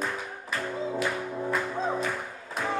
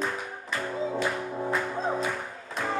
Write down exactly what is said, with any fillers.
(no speech)